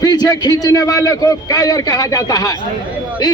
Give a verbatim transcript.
पीछे खींचने वाले को कायर कहा जाता है।